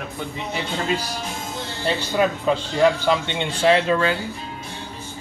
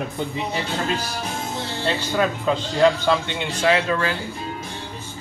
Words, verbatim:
It could be extra, extra because you have something inside already.